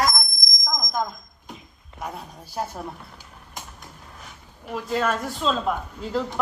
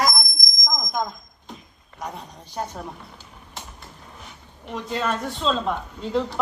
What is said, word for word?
啊啊！你到了到了，来吧来吧，下车嘛。我觉得还是算了吧，你都。